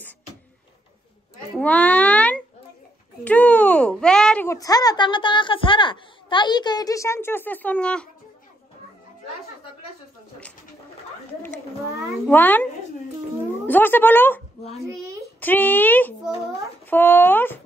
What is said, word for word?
One, two. Very good. Sara, tanga tanga ka Sara. Ta ika edition chose son nga. One, two. जोर से बोलो. Three, three, four, four.